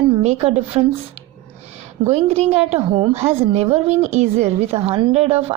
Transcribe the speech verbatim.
and make a difference. Going green at home has never been easier with a hundred of